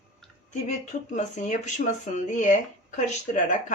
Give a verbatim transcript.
dibi tutmasın, yapışmasın diye karıştırarak